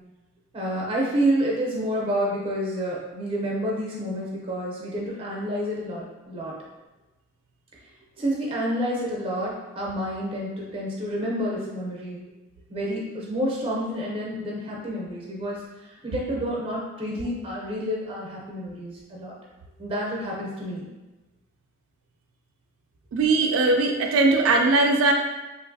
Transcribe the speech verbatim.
Uh, I feel it is more about because uh, we remember these moments because we tend to analyze it a lot. lot. Since we analyze it a lot, our mind tend to, tends to remember this memory very more strongly than, than, than happy memories because we tend to do, not relive our, relive our happy memories a lot. That's what happens to me. We uh, we tend to analyze our